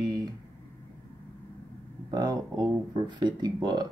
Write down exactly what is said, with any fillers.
About over fifty bucks.